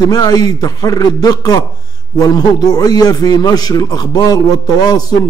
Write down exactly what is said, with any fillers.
اجتماعي تحري الدقة والموضوعية في نشر الأخبار والتواصل